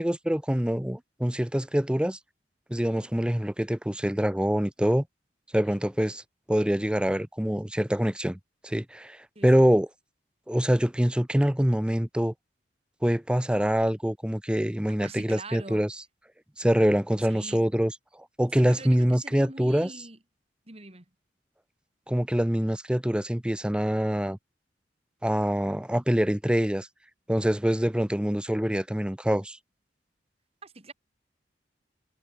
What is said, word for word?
amigos, pero con, no- con ciertas criaturas, pues digamos como el ejemplo que te puse, el dragón y todo, o sea, de pronto pues podría llegar a haber como cierta conexión, ¿sí? Sí, sí. Pero, o sea, yo pienso que en algún momento puede pasar algo, como que Oh, imagínate sí, que las claro. criaturas se rebelan contra Sí, nosotros, o que sí, las pero yo creo que mismas sería criaturas, muy... Dime, dime. como que las mismas criaturas empiezan a, a, a pelear entre ellas. Entonces, pues de pronto el mundo se volvería también un caos. Ah, sí, claro.